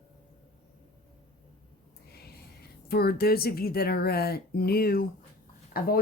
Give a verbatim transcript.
For those of you that are uh, new, I've always